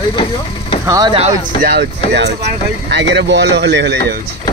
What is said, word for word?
हाँ जाऊँ जाऊँ जाऊँ आगे बॉल हले हले जाऊँ।